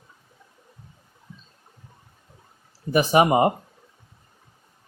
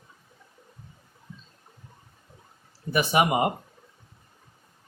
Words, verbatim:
The sum of